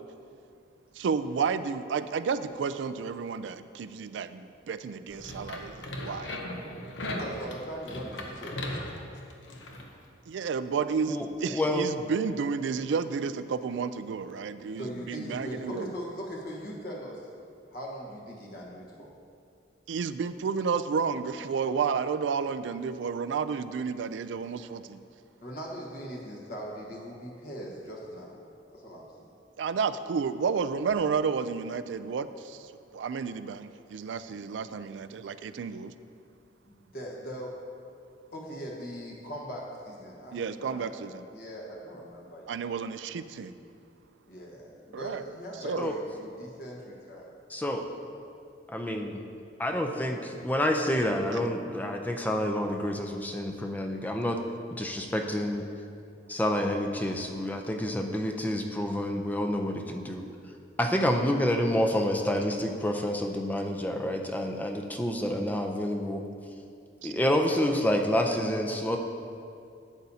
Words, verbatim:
So why do you, I, I guess the question to everyone that keeps it that betting against Salah is why? Yeah, but he's well, he's been doing this. He just did this a couple months ago, right? He's so been banging. Okay, so okay, so you tell us how long do you think he can do it for? He's been proving us wrong for a while. I don't know how long he can do it for. Ronaldo is doing it at the age of almost forty. Ronaldo is doing it in Saudi. They will be pairs just now. That's all I'm saying. And that's cool. What was when Ronaldo was in United? What? I mean, did he bang his last his last time in United? Like eighteen goals. The the okay, yeah, the comeback season. Yeah, it's comeback season. Yeah, I don't remember. And it was on a shit team. Yeah. Right. Yeah, so, so, I mean, I don't think, when I say that, I don't, I think Salah is one of the greatest we've seen in the Premier League. I'm not disrespecting Salah in any case. I think his ability is proven. We all know what he can do. I think I'm looking at it more from a stylistic preference of the manager, right? And, and the tools that are now available. It obviously looks like last season, Slot